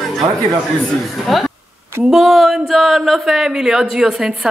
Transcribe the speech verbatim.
Ma che da così? Buongiorno family, oggi io senza